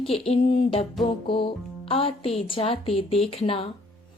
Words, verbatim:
कि इन डब्बों को आते जाते देखना,